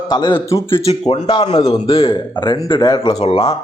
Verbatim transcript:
தலையில் தூக்கி வச்சு கொண்டாடினது வந்து ரெண்டு டைரக்டரில் சொல்லலாம்.